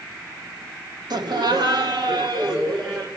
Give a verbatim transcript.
(no speech)